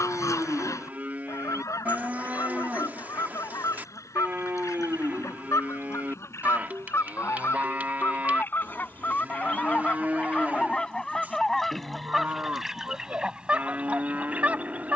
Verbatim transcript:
(no speech)